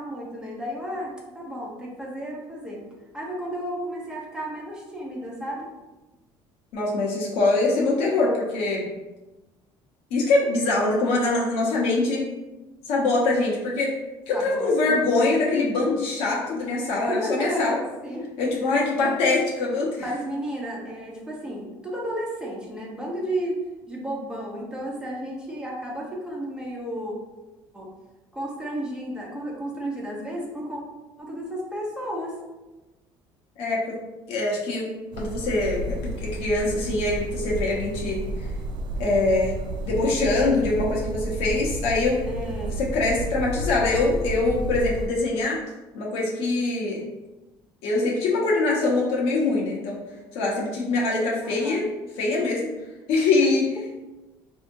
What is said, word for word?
muito, né? Daí eu, ah, tá bom, tem que fazer, eu vou fazer. Aí foi quando eu comecei a ficar menos tímida, sabe? Nossa, mas essa escola ia ser meu terror, porque isso que é bizarro, né? Como a nossa mente sabota a gente, porque eu tava com vergonha daquele bando de chato da minha sala, eu sou minha sala. Eu tipo, ai, que patética, meu Deus. Mas menina, é tipo assim, tudo adolescente, né? Bando de, de bobão, então assim, a gente acaba ficando meio constrangida, constrangida às vezes por conta dessas pessoas. É, eu acho que quando você é criança, assim, aí você vê a gente é, debochando de alguma coisa que você fez, aí eu, você cresce traumatizada. Eu, eu, por exemplo, desenhar, uma coisa que eu sempre tive uma coordenação motora meio ruim, né? Então, sei lá, sempre tive minha letra feia, feia mesmo. E